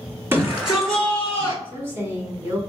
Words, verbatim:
Come on! I'm saying you'll